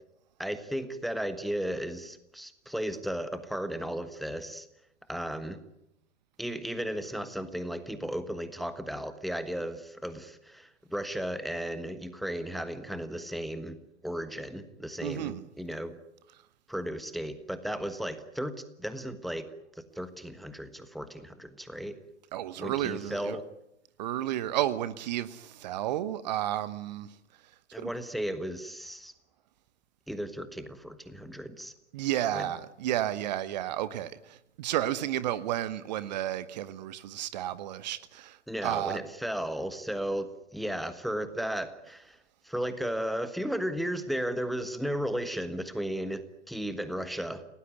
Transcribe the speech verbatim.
I think that idea is plays a, a part in all of this. Um, e- even if it's not something like people openly talk about, the idea of, of Russia and Ukraine having kind of the same origin, the same, mm-hmm. you know, proto-state. But that was like thir- that wasn't like the thirteen hundreds or fourteen hundreds, right? Oh, it was when earlier. Kiev fell. Earlier. Oh, when Kiev fell. Um, I want to say it was either thirteen or fourteen hundreds. Yeah, when... yeah, yeah, yeah. Okay. Sorry, I was thinking about when when the Kievan Rus was established. No, uh, when it fell. So yeah, for that, for like a few hundred years there, there was no relation between Kiev and Russia.